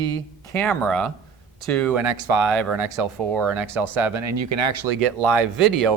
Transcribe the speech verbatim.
camera to an X five or an X L four or an X L seven, and you can actually get live video